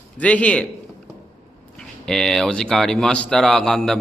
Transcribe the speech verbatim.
ぜひ、えー、お時間ありましたらガンダム